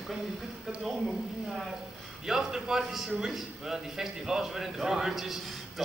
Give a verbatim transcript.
Kan je kan je ook nog in. Die afterparties, jongens. Die festivals worden de vroegertjes.